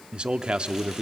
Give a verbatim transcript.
Miz Oldcastle would have